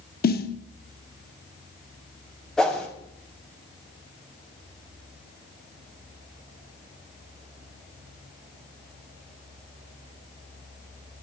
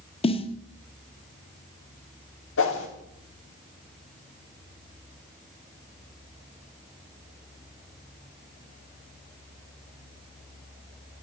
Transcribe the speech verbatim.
(no speech)